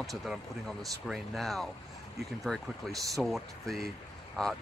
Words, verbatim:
that I'm putting on the screen now, you can very quickly sort the uh,